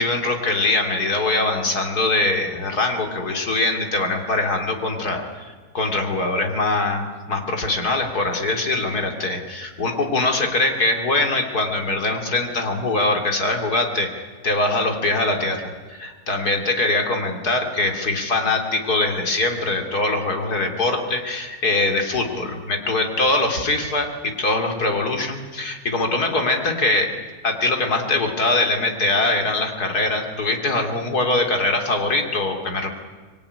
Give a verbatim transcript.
en Rocket League, a medida voy avanzando de, de rango, que voy subiendo y te van emparejando contra, contra jugadores más, más profesionales, por así decirlo. Mira, te, un, uno se cree que es bueno y cuando en verdad enfrentas a un jugador que sabe jugar, te, te baja los pies a la tierra. También te quería comentar que fui fanático desde siempre de todos los juegos de deporte, eh, de fútbol. Me tuve todos los FIFA y todos los Pro Evolution. Y como tú me comentas que a ti lo que más te gustaba del M T A eran las carreras, ¿tuviste algún juego de carrera favorito que me